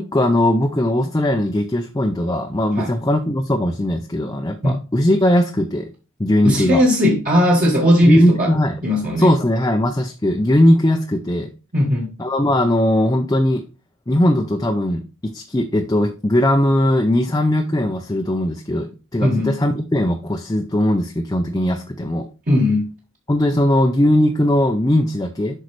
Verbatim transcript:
一個あの、僕のオーストラリアの激推しポイントが、まあ別に他の国もそうかもしれないですけど、あの、やっぱ牛が安くて、牛肉が。牛が安い。ああ、そうですね。オージービーフとかいますもんね。そうですね。はい。まさしく、牛肉安くて、あの、まああの、本当に、日本だと多分、いちキロ、えっと、グラムに、さんびゃくえんはすると思うんですけど、てか絶対さんびゃくえんは越すと思うんですけど、基本的に安くても。本当にその牛肉のミンチだけ、